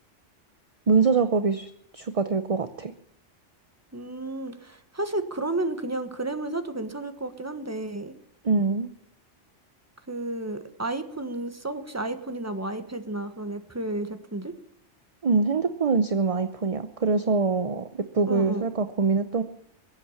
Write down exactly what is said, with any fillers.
문서 작업이 주- 주가 될 것 같아. 음, 사실 그러면 그냥 그램을 사도 괜찮을 것 같긴 한데, 음, 그 아이폰 써? 혹시 아이폰이나 뭐 아이패드나 그런 애플 제품들? 음, 핸드폰은 지금 아이폰이야. 그래서 응, 맥북을 응. 살까 고민했던